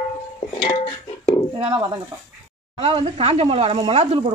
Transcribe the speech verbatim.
நல்லா வதங்கட்டும். அதான் வந்து காஞ்ச மிளகா நம்ம மிளகாத்தூள் போட